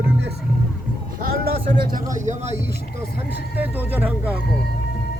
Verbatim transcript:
한라산에 제가 영하 이십 도 삼십 대 도전한 거하고